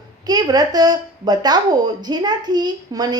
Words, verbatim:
કે વ્રત બતાવો જેનાથી મને